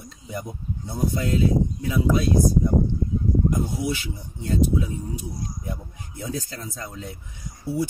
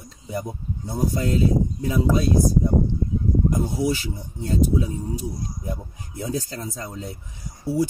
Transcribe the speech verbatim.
uyabo noma fayele mina ngiqwayisi uyabo angihoshi ngiyacula ngingumculi uyabo iyonto esihlanganisayo leyo ukuthi